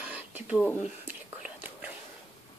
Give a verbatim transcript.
tipo, ecco, lo adoro.